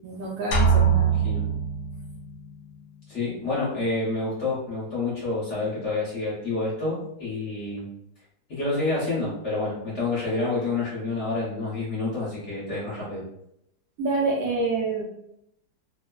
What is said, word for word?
No cansa, me imagino. Sí, bueno, eh, me gustó, me gustó mucho saber que todavía sigue activo esto y, y que lo sigue haciendo. Pero bueno, me tengo que retirar porque tengo una reunión ahora en unos diez minutos, así que te dejo rápido. Dale, eh,